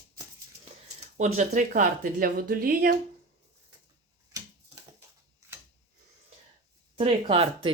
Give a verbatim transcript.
Отже, три карти для Водолія. Три карти